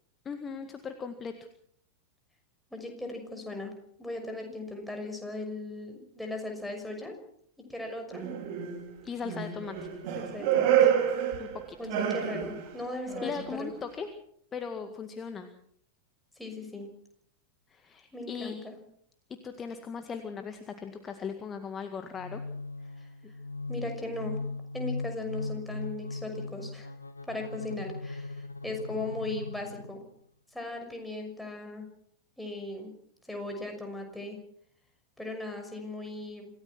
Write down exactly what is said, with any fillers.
Ujú, súper completo. Oye, qué rico suena. Voy a tener que intentar eso del, de la salsa de soya. ¿Y qué era lo otro? Y salsa de tomate, Salsa de tomate. un poquito. Oye, qué raro. No, debe saber Le da como súper. un toque, pero funciona. Sí, sí, sí. Me encanta. Y, y tú tienes como así alguna receta que en tu casa le ponga como algo raro. Mira que no. En mi casa no son tan exóticos para cocinar. Es como muy básico. Sal, pimienta, eh, cebolla, tomate, pero nada así muy